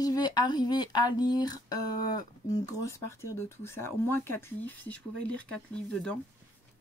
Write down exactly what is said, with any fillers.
Je vais arriver à lire euh, une grosse partie de tout ça, au moins quatre livres, si je pouvais lire quatre livres dedans.